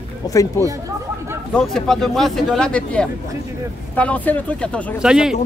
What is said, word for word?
On fait une pause. Donc c'est pas de moi, c'est de l'abbé Pierre. T'as lancé le truc, attends, je regarde. Ça y est.